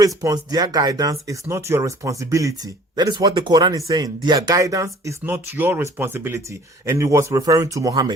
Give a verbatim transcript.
response, their guidance is not your responsibility. That is what the Quran is saying. Their guidance is not your responsibility. And it was referring to Muhammad.